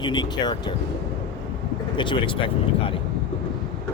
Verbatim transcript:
unique character that you would expect from Ducati.